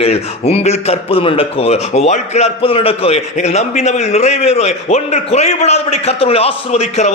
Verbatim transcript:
உங்களுக்கு அற்புதம் நடக்கும், வாழ்க்கையில் அற்புதம் நடக்கும். நீங்கள் நம்பினவர்கள் நிறைவேறும், ஒன்று குறைபடாதபடி கர்த்தர் உங்களை ஆசீர்வதிக்கிறவர்.